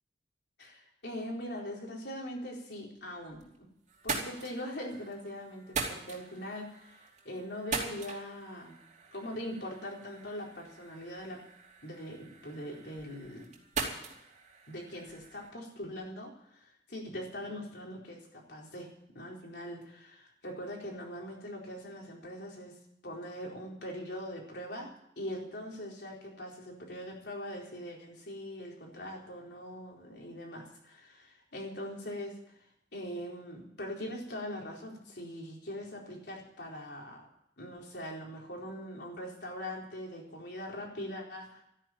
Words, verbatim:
Eh, mira, desgraciadamente sí, aún. ¿Por qué te digo desgraciadamente? Porque al final eh, no debería como de importar tanto la personalidad de, la, de, pues, de- del- de quien se está postulando si te está demostrando que es capaz de, ¿no? Al final, recuerda que normalmente lo que hacen las empresas es poner un periodo de prueba y entonces ya que pasa ese periodo de prueba deciden si el contrato, no y demás. Entonces, em, pero tienes toda la razón. Si quieres aplicar para, no sé, a lo mejor un, un restaurante de comida rápida,